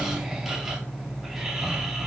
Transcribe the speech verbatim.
(no speech)